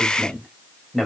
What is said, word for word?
evening